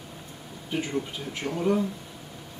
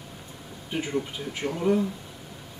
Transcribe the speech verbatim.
digital potentiometer.